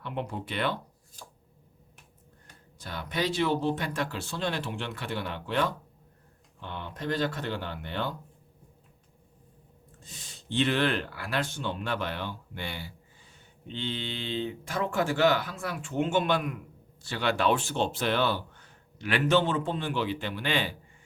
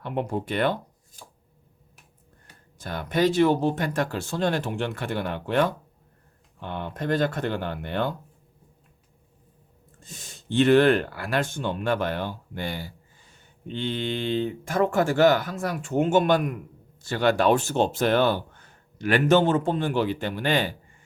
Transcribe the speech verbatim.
한번 볼게요. 자, 페이지 오브 펜타클, 소년의 동전 카드가 나왔고요. 아, 패배자 카드가 나왔네요. 일을 안 할 수는 없나 봐요. 네. 이 타로 카드가 항상 좋은 것만 제가 나올 수가 없어요. 랜덤으로 뽑는 거기 때문에